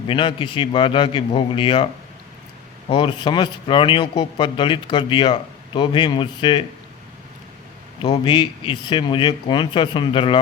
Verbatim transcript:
बिना किसी बाधा के भोग लिया और समस्त प्राणियों को पददलित कर दिया, तो भी मुझसे तो भी इससे मुझे कौन सा सुंदर लाभ